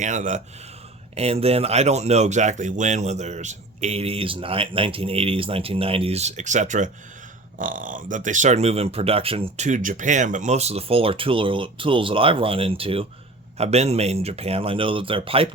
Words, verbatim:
Canada. And then I don't know exactly when, whether there's eighties, nineteen eighties, nineteen nineties, et cetera, um, that they started moving production to Japan. But most of the Fuller tool, tools that I've run into have been made in Japan. I know that their pipe